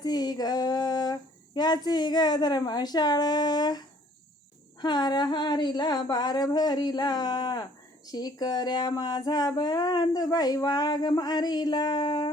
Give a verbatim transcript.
याची ग याची ग धर्मशाळा, हार हारिला बार भरिला, शिकऱ्या माझा बंधुबाई वाघ मारिला.